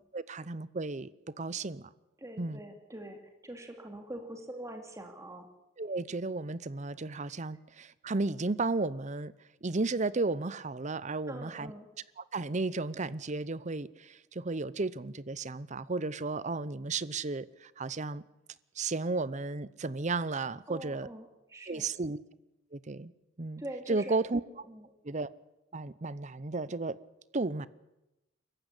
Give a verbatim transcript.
会怕他们会不高兴嘛。对嗯。对对，就是可能会胡思乱想。对，觉得我们怎么就是好像他们已经帮我们已经是在对我们好了，而我们还不嗯嗯。知好歹那种感觉，就会就会有这种这个想法。或者说，哦，你们是不是好像嫌我们怎么样了，或者嗯嗯，类似是。于对对，嗯，对，就是这个沟通我嗯。觉得蛮蛮难的，这个度蛮